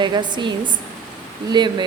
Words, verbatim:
since limit